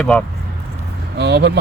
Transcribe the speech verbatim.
บอกอ๋อเพิ่น